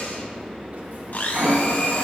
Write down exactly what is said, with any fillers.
(no speech)